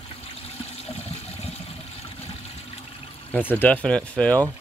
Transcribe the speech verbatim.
That's a definite fail.